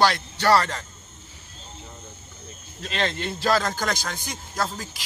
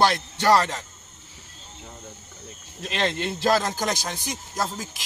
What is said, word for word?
by Jordan. Jordan collection. Yeah, in Jordan collection. See, you have to be